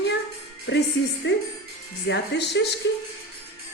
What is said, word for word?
Присісти, взяти шишки